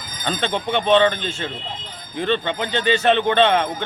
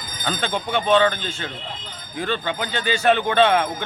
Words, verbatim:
అంత గొప్పగా పోరాటం చేశాడు. ఈరోజు ప్రపంచ దేశాలు కూడా ఉగ్ర